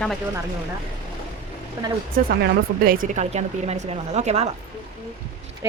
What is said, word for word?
ഞാൻ പറ്റുമോ അറിഞ്ഞുകൂടാ. ഇപ്പം നല്ല ഉച്ച സമയമാണ്, നമ്മൾ ഫുഡ് കഴിച്ചിട്ട് കളിക്കാമെന്ന് തീരുമാനിച്ചിട്ടാണ് വന്നത്. ഓക്കെ വാ വാ.